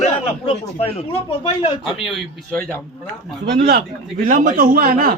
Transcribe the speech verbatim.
पूरा प्रोफाइल पूरा प्रोफाइल अभी ওই বিষয়ে জানবো না। শুভেন্দু দা বিলম্ব তো हुआ है ना।